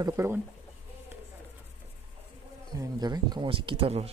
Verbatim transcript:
Pero bueno, eh, ya ven cómo se quita los